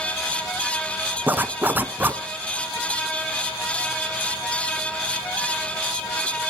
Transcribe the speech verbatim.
(no speech)